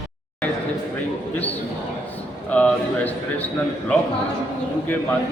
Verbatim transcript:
इस जो aspirational block है उनके माध्यम